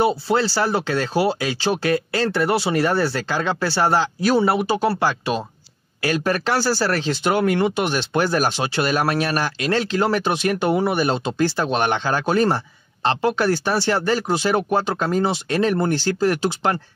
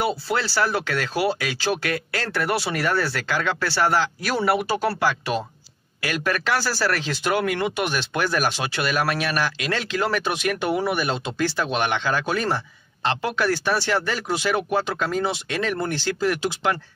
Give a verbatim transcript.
fue el saldo que dejó el choque entre dos unidades de carga pesada y un auto compacto. El percance se registró minutos después de las ocho de la mañana en el kilómetro ciento uno de la autopista Guadalajara-Colima, a poca distancia del crucero Cuatro Caminos en el municipio de Tuxpan,